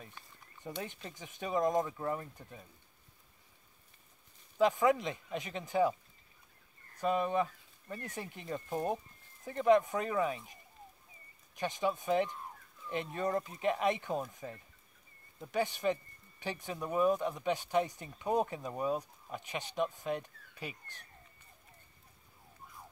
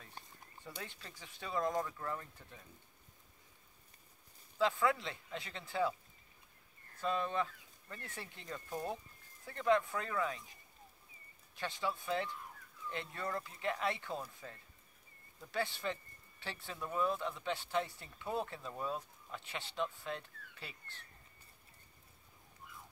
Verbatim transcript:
So these pigs have still got a lot of growing to do. They're friendly, as you can tell. So uh, when you're thinking of pork, think about free range. Chestnut fed. In Europe you get acorn fed. The best fed pigs in the world and the best tasting pork in the world are chestnut fed pigs.